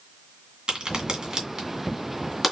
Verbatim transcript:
(no speech)